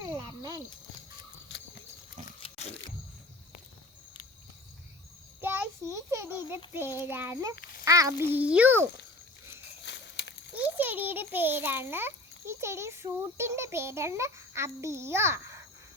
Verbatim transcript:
lemon. Guys, ഈ ചെടിയുടെ പേരാണ് അബിയു. ഈ ചെടിയുടെ പേരാണ് ഈ ചെടി ഫ്രൂട്ടിന്റെ പേരാണ് അബിയോ.